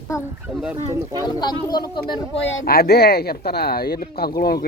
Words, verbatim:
అదే చెప్తారా ఎందుకు కంకులు